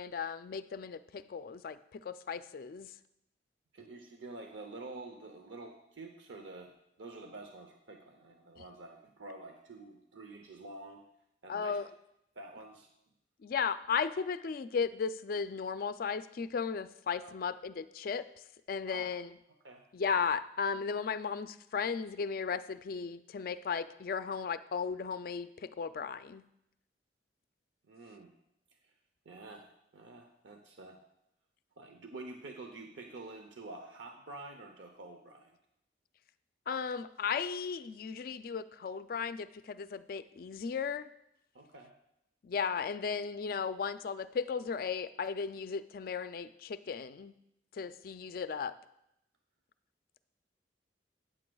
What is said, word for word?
and um, make them into pickles, like pickle slices. You're doing like the little, the little cukes, or the those are the best ones for pickling, like the ones that grow like two, three inches long, and oh, nice fat ones. Yeah, I typically get this the normal size cucumbers and slice them up into chips, and then okay. yeah, um, and then one of my mom's friends gave me a recipe to make like your home, like old homemade pickle brine. Mm. Yeah, uh, that's uh, like when you pickle, do you pickle into a hot brine or into a cold brine? Um, I usually do a cold brine just because it's a bit easier. Okay. Yeah, and then you know once all the pickles are ate, I then use it to marinate chicken to, to use it up.